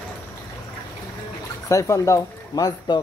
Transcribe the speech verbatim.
Sai phân đâu? Master